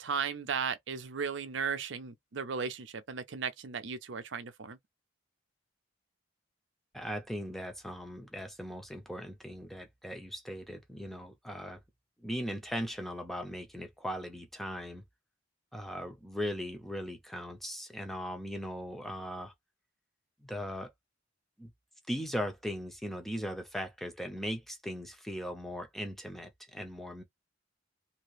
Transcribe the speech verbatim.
time that is really nourishing the relationship and the connection that you two are trying to form. I think that's um that's the most important thing that that you stated. You know, uh, being intentional about making it quality time uh really really counts. And um you know uh the these are things, you know, these are the factors that makes things feel more intimate and more